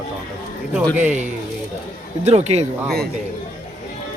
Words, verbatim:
ఇద్దరు ఒకే ఇద్దరు ఒకే